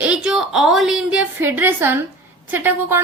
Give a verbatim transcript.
ए जो all India federation सेटा को